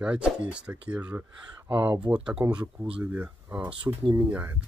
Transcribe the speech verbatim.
пять есть такие же, а, вот в таком же кузове. А, суть не меняет.